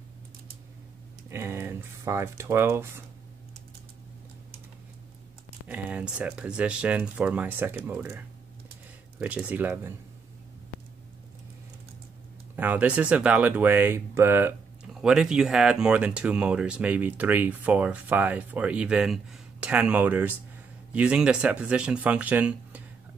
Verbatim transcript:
and five twelve, and set position for my second motor, which is eleven. Now this is a valid way, but what if you had more than two motors, maybe three, four, five, or even ten motors? Using the set position function,